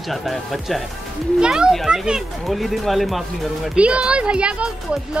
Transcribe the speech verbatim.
चाहता है बच्चा है, लेकिन होली दिन वाले माफ नहीं करूंगा। ठीक है भैया को